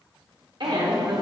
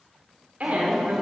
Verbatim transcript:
And